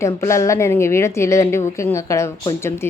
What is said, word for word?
Temple అలా నేను ఇంక వీడియో తీయలేదండి. ఊకే అక్కడ కొంచెం తీ